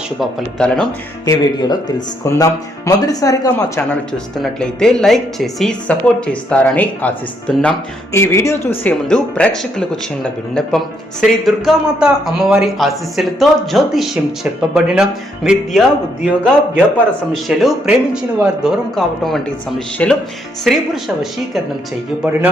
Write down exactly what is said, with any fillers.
శుభ ఫలితాలను ఈ వీడియోలో తెలుసుకుందాం. మొదటిసారిగా మా ఛానల్ చూస్తున్నట్లయితే లైక్ చేసి సపోర్ట్ చేస్తారని ఆశిస్తున్నాం. ఈ వీడియో చూసే ముందు ప్రేక్షకులకు చిన్న విన్నపం. శ్రీ దుర్గామాత అమ్మవారి ఆశీస్సులతో జ్యోతిష్యం చెప్పబడిన విద్య, ఉద్యోగ, వ్యాపార సమస్యలు, ప్రేమించిన వారు దూరం కావటం వంటి సమస్యలు, స్త్రీ పురుష వశీకరణం చేయబడిన